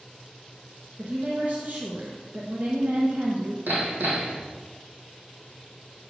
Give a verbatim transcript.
But you may rest assured that what any man can do,